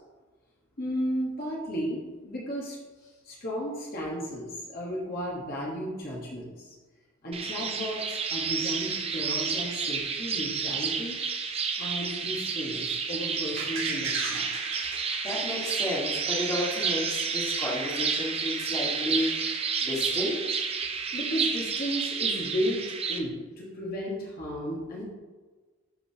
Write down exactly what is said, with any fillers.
Hmm, partly because strong stances uh, require valued judgments, and chatbots are designed to prioritize safety, neutrality, and usefulness over personal connection. That makes sense, but it also makes this conversation feel slightly distant. Because distance is built in to prevent harm and